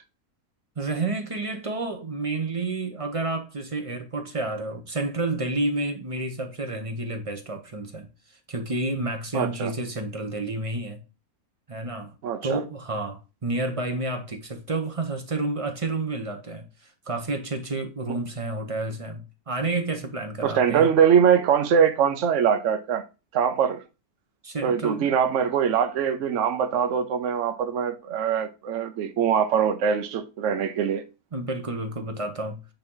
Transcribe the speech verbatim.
रहने के लिए तो मेनली अगर आप जैसे एयरपोर्ट से आ रहे हो, सेंट्रल दिल्ली में मेरे हिसाब से रहने के लिए बेस्ट ऑप्शंस हैं, क्योंकि मैक्सिमम अच्छा। चीज़ें सेंट्रल दिल्ली में ही है है ना। तो अच्छा। हाँ, नियर बाई में आप देख सकते हो, वहाँ सस्ते रूम, अच्छे रूम मिल जाते हैं, काफ़ी अच्छे अच्छे रूम्स हैं, होटल्स हैं। आने के कैसे प्लान तो करा रहे सेंट्रल हैं? दिल्ली में कौन से कौन सा इलाका का कहाँ पर? तो दो सेंट्रल तीन आप मेरे को इलाके के नाम बता दो तो मैं वहाँ पर मैं अ, अ, देखूँ वहाँ पर होटल्स रहने के लिए। बिल्कुल बिल्कुल बताता हूँ।